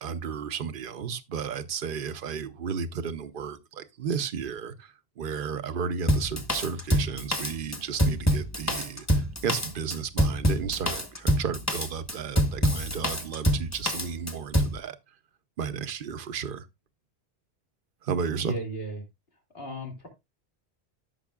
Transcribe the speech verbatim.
under somebody else, but I'd say if I really put in the work like this year, where I've already got the cer- certifications, we just need to get the, I guess, business behind it and start kind of try to build up that, that clientele. I'd love to just lean more into that by next year for sure. How about yourself? Yeah, yeah. Um,